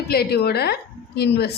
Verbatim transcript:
மணிப்புலேட்டிவோட inverse.